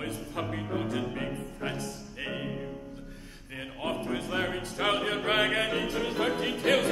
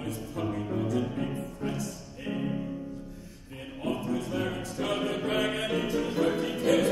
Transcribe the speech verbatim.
Puppy not in big frets, eh? Then off to his wearing stallion rang, and each of his thirteen tails